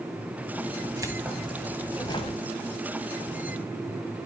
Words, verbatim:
(no speech)